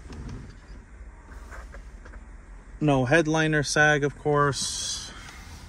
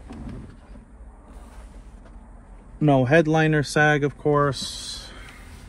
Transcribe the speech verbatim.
No headliner sag, of course.